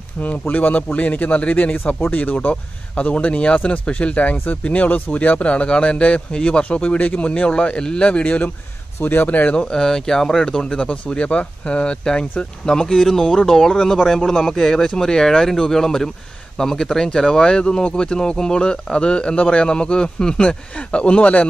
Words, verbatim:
പുള്ളി വന്ന് പുള്ളി എനിക്ക് നല്ല രീതിയിൽ എനിക്ക് സപ്പോർട്ട് ചെയ്തു കേട്ടോ. അതുകൊണ്ട് നിയാസിന് സ്പെഷ്യൽ താങ്ക്സ്. പിന്നെയുള്ളത് സൂര്യാപ്പനാണ്. കാരണം എൻ്റെ ഈ വർക്ക്ഷോപ്പ് വീഡിയോയ്ക്ക് മുന്നേ ഉള്ള എല്ലാ വീഡിയോയിലും സൂര്യാപ്പനായിരുന്നു ക്യാമറ എടുത്തുകൊണ്ടിരുന്നത്. അപ്പം സൂര്യാപ്പ താങ്ക്സ്. നമുക്ക് ഈ ഒരു നൂറ് ഡോളർ എന്ന് പറയുമ്പോൾ നമുക്ക് ഏകദേശം ഒരു ഏഴായിരം രൂപയോളം വരും. നമുക്ക് ഇത്രയും ചിലവായത് നോക്കി വെച്ച് നോക്കുമ്പോൾ അത് എന്താ പറയുക, നമുക്ക് ഒന്നുമല്ല.